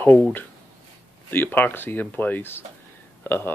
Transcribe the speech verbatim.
hold the epoxy in place. Uh,